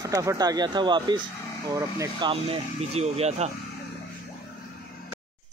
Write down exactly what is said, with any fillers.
फटाफट आ गया था वापस और अपने काम में बिजी हो गया था।